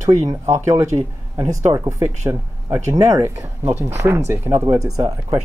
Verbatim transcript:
between archaeology and historical fiction are generic, not intrinsic. In other words, it's a, a question